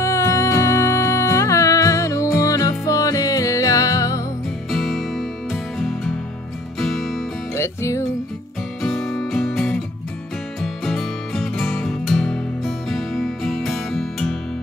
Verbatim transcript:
I don't wanna fall in love with you.